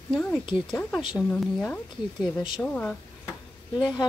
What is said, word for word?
No, ik kiet ook als je nog niet uit, kiet even zo.